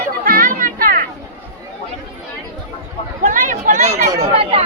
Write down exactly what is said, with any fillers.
పొలై పొలై